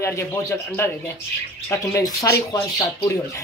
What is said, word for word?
यार ये बहुत जल्द अंडा दे दें ताकि मेरी सारी ख्वाहिशात पूरी हो जाए।